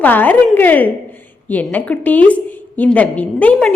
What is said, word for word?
வாருங்கள். என்ன குட்டீஸ், இந்த விந்தை மணி